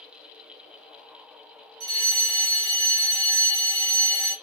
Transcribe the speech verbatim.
(no speech)